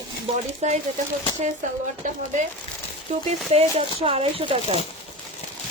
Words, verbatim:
Body size, এটা হচ্ছে সালোয়ারটা হবে টু পিস পেয়ে যাচ্ছে আড়াইশো টাকা।